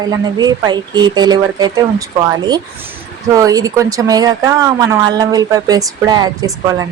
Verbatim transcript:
Oil అనేది పైకి తేలే వరకు అయితే ఉంచుకోవాలి. సో ఇది కొంచెం వేగాక మనం అల్లం వెల్లిపాయ పేస్ట్ కూడా యాడ్ చేసుకోవాలండి.